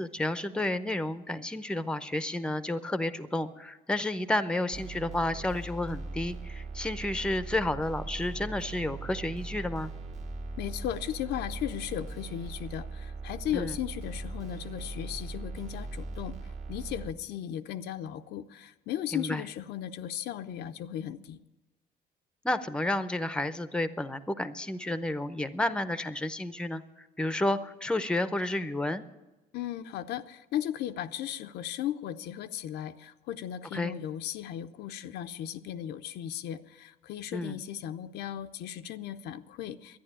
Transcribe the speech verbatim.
只要是对内容感兴趣的话，学习呢就特别主动，但是一旦没有兴趣的话，效率就会很低。兴趣是最好的老师，真的是有科学依据的吗？没错，这句话确实是有科学依据的。孩子有嗯，兴趣的时候呢，这个学习就会更加主动，理解和记忆也更加牢固。没有兴趣的明白。时候呢，这个效率啊就会很低。那怎么让这个孩子对本来不感兴趣的内容也慢慢的产生兴趣呢？比如说数学或者是语文嗯，好的，那就可以把知识和生活结合起来，或者呢，可以用，OK，游戏还有故事让学习变得有趣一些。可以设定一嗯。些小目标，及时正面反馈，